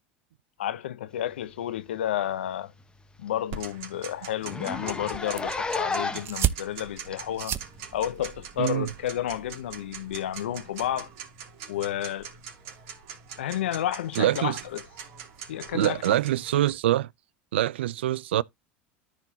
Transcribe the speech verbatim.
عارف انت في اكل سوري كده برضو ب- حلو، بيعملوا برجر ويحطوا عليه جبنه موتزاريلا بيسيحوها، او انت بتختار امم كذا نوع جبنه بي... بيعملوهم في بعض. وفهمني، يعني الواحد مش اكله الاكل واحده بس، في كذا لا اكل الاكل كده. السوري الصراحه، الاكل السوري الصراحه